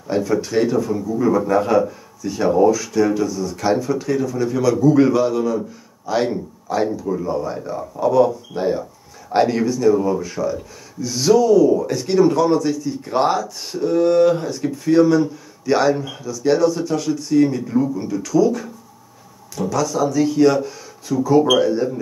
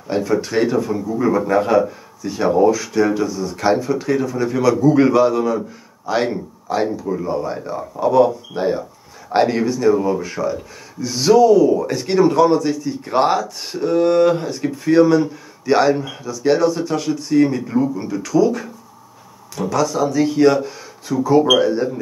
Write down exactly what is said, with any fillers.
ein Vertreter von Google, was nachher sich herausstellt, dass es kein Vertreter von der Firma Google war, sondern Eigen, Eigenbrötlerei da. Aber naja, einige wissen ja darüber Bescheid. So, es geht um dreihundertsechzig Grad. Äh, es gibt Firmen, die einem das Geld aus der Tasche ziehen mit Lug und Betrug. Und passt an sich hier zu Cobra elf.